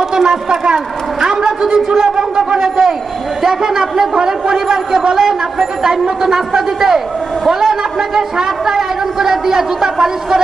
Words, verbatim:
কত নাস্তা খান। আমরা যদি চুলা বন্ধ করে দেই, দেখেন আপনি ঘরের পরিবারকে বলেন আপনাকে টাইম মতো নাস্তা দিতে, বলেন আপনাকে সাতটায় আয়রন করে দিয়া জুতা পালিশ করে